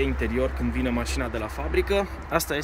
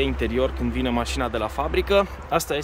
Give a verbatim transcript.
interior când vine mașina de la fabrică. Asta este